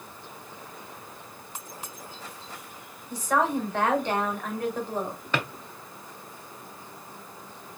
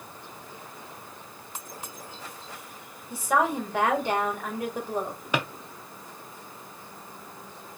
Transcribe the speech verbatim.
He saw him bow down under the blow.